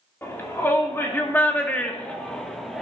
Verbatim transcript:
all the humanities